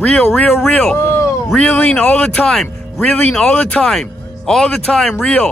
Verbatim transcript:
Reel, reel, reel. Whoa. Reeling all the time. Reeling all the time. All the time, reel.